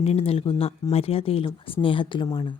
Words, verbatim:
പെണ്ണിന് നൽകുന്ന മര്യാദയിലും സ്നേഹത്തിലുമാണ്.